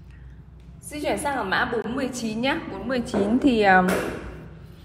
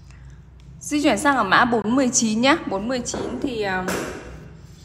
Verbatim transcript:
Di chuyển sang ở mã bốn mươi chín nhé. bốn mươi chín thì